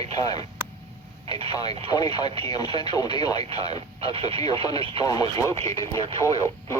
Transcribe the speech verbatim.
Time. At five twenty-five p m Central Daylight Time, a severe thunderstorm was located near Toil.